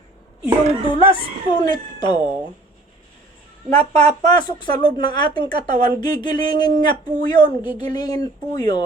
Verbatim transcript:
Yung dulas po nito, napapasok sa loob ng ating katawan, gigilingin niya po yun, gigilingin po yun.